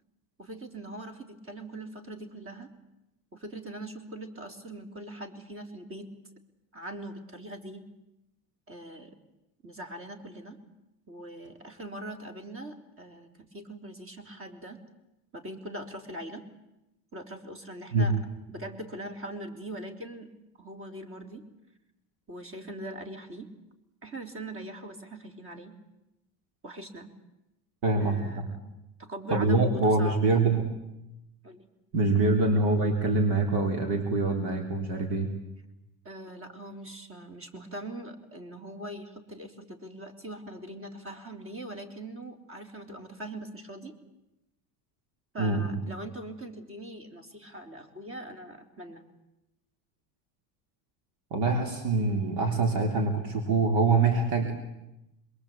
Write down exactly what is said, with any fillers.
وفكرة إن هو رافض يتكلم كل الفترة دي كلها، وفكرة إن أنا أشوف كل التأثر من كل حد فينا في البيت عنه بالطريقة دي آه، مزعلانا كلنا. وآخر مرة اتقابلنا آه، كان في conversation حادة ما بين كل أطراف العيلة، كل أطراف الأسرة، إن إحنا مم. بجد كلنا بنحاول نرضيه، ولكن هو غير مرضي وشايف إن ده الأريح ليه. إحنا نفسنا نريحه بس إحنا خايفين عليه، وحشنا. فاهم قصدك. آه، تقبل طب عدم هو وجوده هو مش صعب. بيرضى قولي. مش بيرضى ان هو يتكلم معاكوا او يقابلكوا ويقعد معاكوا ومش عارف ايه؟ آه لا، هو مش مش مهتم ان هو يحط الافورت ده دلوقتي، واحنا قادرين نتفهم ليه، ولكنه عارف لما تبقى متفهم بس مش راضي. مم. فلو انت ممكن تديني نصيحة لأخويا انا اتمنى. والله حاسس ان احسن ساعتها انكم تشوفوه هو محتاج